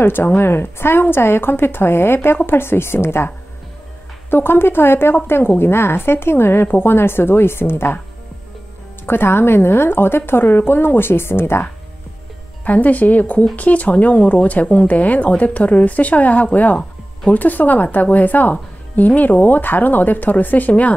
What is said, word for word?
설정을 사용자의 컴퓨터에 백업할 수 있습니다. 또 컴퓨터에 백업된 곡이나 세팅을 복원할 수도 있습니다. 그 다음에는 어댑터를 꽂는 곳이 있습니다. 반드시 곡키 전용으로 제공된 어댑터를 쓰셔야 하고요. 볼트 수가 맞다고 해서 임의로 다른 어댑터를 쓰시면